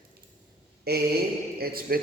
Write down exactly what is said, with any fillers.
A, it's